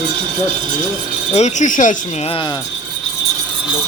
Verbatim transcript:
Ölçü şaşmıyor. Ölçü şaşmıyor ha. Yok